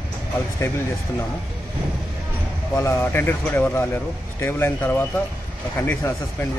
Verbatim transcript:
వాళ్ళకి స్టేబుల్ చేస్తున్నాము. వాళ్ళ అటెండర్స్ కూడా ఎవరు రాలేరు. స్టేబుల్ అయిన తర్వాత కండిషన్ అసెస్మెంట్